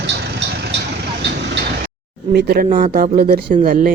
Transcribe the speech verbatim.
मित्रांनो आता आपलं दर्शन झालंय